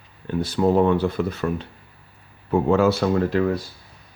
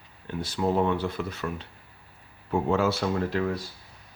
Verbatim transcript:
and the smaller ones are for the front. But what else I'm going to do is